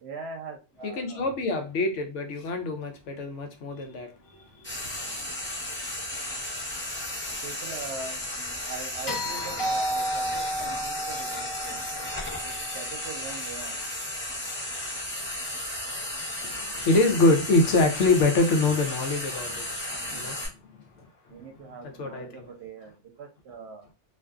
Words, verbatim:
You can sure be updated, but you can't do much better, much more than that. So sir, uh, I I feel that uh, it's almost complete the registration. It's better to learn more. It is good. It's actually better to know the knowledge about it. You know, We need to have That's what I knowledge think. about A I because uh,